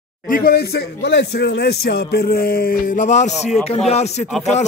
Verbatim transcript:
Qual è, il qual è il segreto, Alessia, per eh, lavarsi, ah, e cambiarsi e truccarsi?